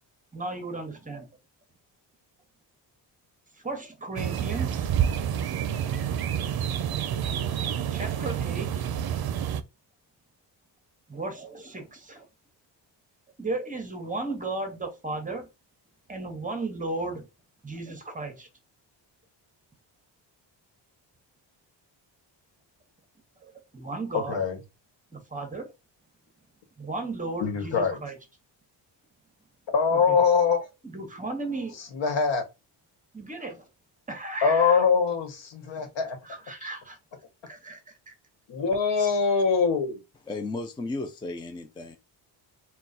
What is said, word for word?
Now you would understand. First Corinthians chapter eight verse six. There is one God the Father and one Lord Jesus Christ. One God, okay. the Father, one Lord Jesus, Jesus Christ. Christ. Oh, okay. Deuteronomy. Snap. You get it? Oh, snap. Whoa. Hey, Muslim, you'll say anything.